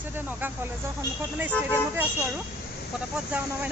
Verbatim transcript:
নগাঁও কলেজৰ সন্মুখত মানে ষ্টেডিয়ামতে আছোঁ আৰু পটাপট যাওঁ নহয়